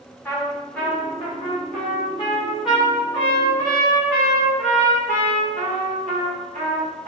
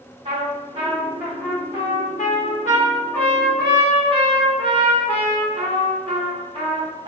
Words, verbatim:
(no speech)